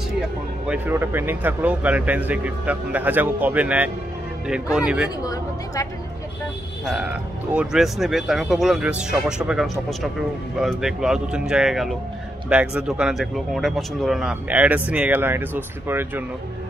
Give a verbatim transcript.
এখন ওয়াইফের ওটা পেন্ডিং থাকলো ভ্যালেন্টাইন্স ডে গিফটটা, দেখা যাক কবে নেয়, রেনকেও নিবে। হ্যাঁ তো ও ড্রেস নেবে, তো আমি ওকে বললাম ড্রেস শপার স্টপে, কারণ শপার স্টপেও দেখলো আর দু তিন জায়গায় গেল, ব্যাগসের দোকানে দেখলো, কোনোটাই পছন্দ হলো না। অ্যাডিডাস নিয়ে গেল, অ্যাডিডাস ও স্লিপারের জন্য।